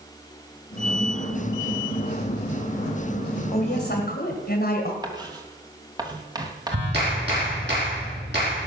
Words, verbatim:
Oh, yes, I could, and I